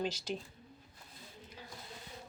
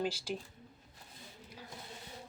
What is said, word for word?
মিষ্টি।